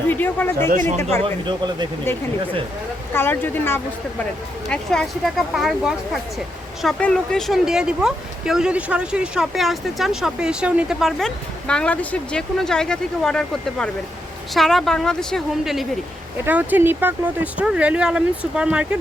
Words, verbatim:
Video কলে দেখে নিতে পারবেন, ভিডিও কলে দেখে নিতে ঠিক আছে। কালার যদি না বুঝতে পারেন একশো আশি টাকা পার গজ থাকছে। শপের লোকেশন দিয়ে দিব, কেউ যদি সরাসরি শপে আসতে চান শপে এসেও নিতে পারবেন, বাংলাদেশের যে কোনো জায়গা থেকে অর্ডার করতে পারবেন, সারা বাংলাদেশে হোম ডেলিভারি। এটা হচ্ছে নিপা ক্লথ স্টোর, রেলওয়ে আলামিন সুপার মার্কেট।